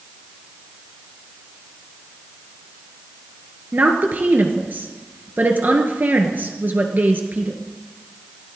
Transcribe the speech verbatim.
Not the pain of this, but its unfairness was what dazed Peter.